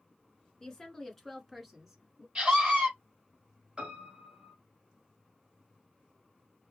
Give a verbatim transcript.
The assembly of twelve persons.